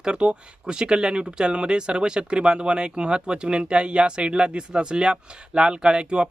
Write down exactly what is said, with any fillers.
करतो कृषी कल्याण यूट्यूब चॅनलमध्ये सर्व शेतकरी बांधवांना एक महत्त्वाची विनंती आहे, या साईडला दिसत असलेल्या लाल काळ्या किंवा